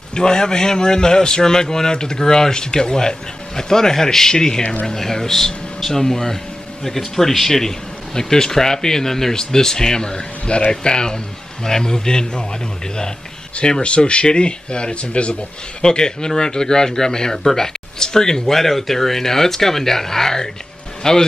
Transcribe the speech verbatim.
Do I have a hammer in the house, or am I going out to the garage to get wet? I thought I had a shitty hammer in the house somewhere. Like, it's pretty shitty. Like, there's crappy, and then there's this hammer that I found when I moved in. Oh, I don't want to do that. This hammer's so shitty that it's invisible. Okay, I'm gonna run out to the garage and grab my hammer. We're back. It's friggin' wet out there right now. It's coming down hard. I was